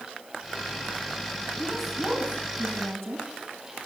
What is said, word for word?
Yes, yes, Mister Roger.